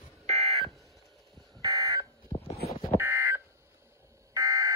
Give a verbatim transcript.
(no speech)